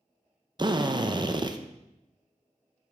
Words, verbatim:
(no speech)